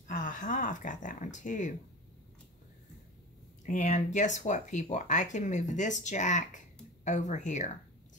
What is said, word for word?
Aha, I've got that one too. And guess what, people? I can move this jack over here.